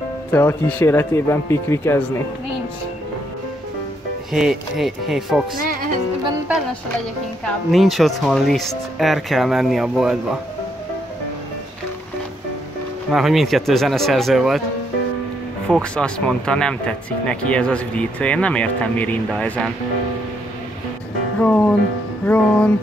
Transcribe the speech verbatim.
Te a kíséretében piknikezni? Nincs. Hé, hé, hé, Fox. Ne, ebben benne se legyek inkább. Nincs otthon liszt, el kell menni a boltba. Már hogy mindkettő zeneszerző volt. Fox azt mondta, nem tetszik neki ez az üdítő, én nem értem Mirinda ezen. Ron, Ron.